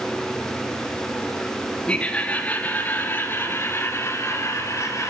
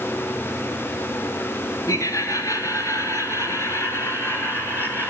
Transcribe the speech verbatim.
Y